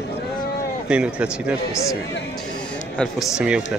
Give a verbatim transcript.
اثنين وثلاثين ألف وستمائة ألف وستمائة وثلاثين.